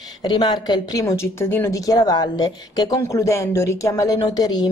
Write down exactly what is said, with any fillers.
Rimarca il primo cittadino di Chiaravalle che, concludendo, richiama le note rime